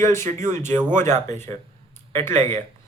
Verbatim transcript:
Schedule જેવો જ આપે છે. એટલે કે